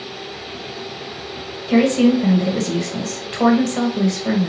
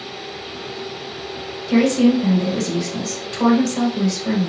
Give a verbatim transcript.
Gary soon found that it was useless, tore himself loose for a moment,